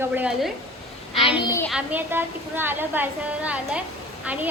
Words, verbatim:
कपडे घालून आणि आम्ही आता तिकडून आलो बाजारावर आलोय आणि